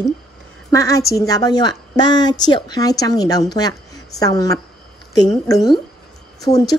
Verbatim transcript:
Mã A chín giá bao nhiêu ạ? ba triệu hai trăm nghìn đồng thôi ạ. Dòng mặt kính đứng full trước